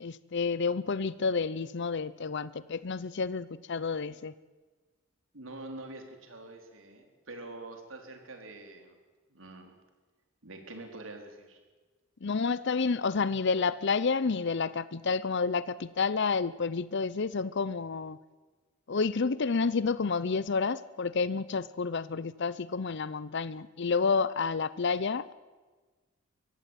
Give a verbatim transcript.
este, de un pueblito del istmo de Tehuantepec. No sé si has escuchado de ese. No, no había escuchado ese, ¿eh? Pero está cerca de... mm, ¿de qué me podrías decir? No, está bien, o sea, ni de la playa ni de la capital, como de la capital al pueblito ese son como, uy, creo que terminan siendo como diez horas porque hay muchas curvas, porque está así como en la montaña. Y luego a la playa,